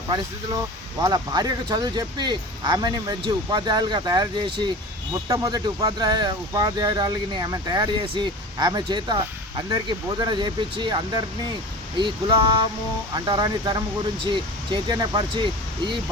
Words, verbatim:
పరిస్థితిలో వాళ్ళ భార్యకు చదువు చెప్పి ఆమెని మంచి ఉపాధ్యాయులుగా తయారు చేసి మొట్టమొదటి ఉపాధ్యాయ ఉపాధ్యాయురాలిని ఆమె తయారు చేసి ఆమె చేత అందరికీ బోధన చేపించి అందరినీ ఈ కులము అంటరాని తరం గురించి చైతన్యపరిచి ఈ